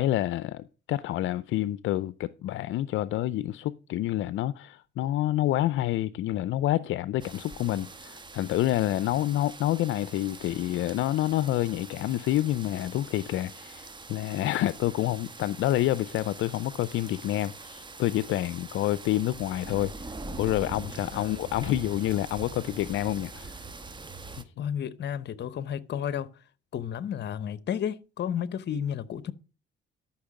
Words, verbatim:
Thấy là cách họ làm phim từ kịch bản cho tới diễn xuất, kiểu như là, nó nó nó quá hay, kiểu như là, nó quá chạm tới cảm xúc của mình. Thành thử ra là nói nói nói cái này thì thì, ờ, nó nó nó hơi nhạy cảm một xíu, nhưng mà thú thiệt là là tôi cũng không thành đó là lý do vì sao mà tôi không có coi phim Việt Nam, tôi chỉ toàn coi phim nước ngoài thôi. Ủa rồi ông sao, ông ông ví dụ như là ông có coi phim Việt Nam không nhỉ? Coi Việt Nam thì tôi không hay coi đâu. Cùng lắm là ngày Tết ấy, có mấy cái phim như là của Trung